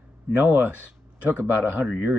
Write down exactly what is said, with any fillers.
Noah took about a hundred years